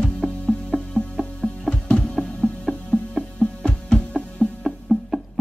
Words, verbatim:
(no speech)